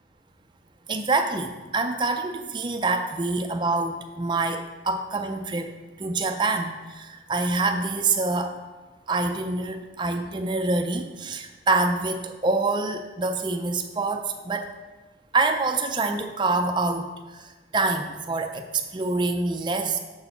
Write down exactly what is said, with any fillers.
Exactly. I'm starting to feel that way about my upcoming trip to Japan. I have this uh, itiner- itinerary packed with all the famous spots, but I am also trying to carve out time for exploring less